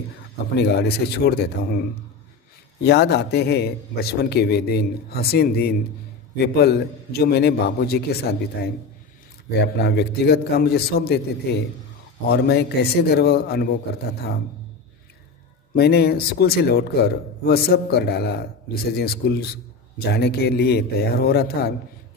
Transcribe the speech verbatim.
अपनी गाड़ी से छोड़ देता हूँ। याद आते हैं बचपन के वे दिन, हसीन दिन, वे पल जो मैंने बाबूजी के साथ बिताए। वे अपना व्यक्तिगत काम मुझे सौंप देते थे और मैं कैसे गर्व अनुभव करता था। मैंने स्कूल से लौटकर वह सब कर डाला। दूसरे दिन स्कूल जाने के लिए तैयार हो रहा था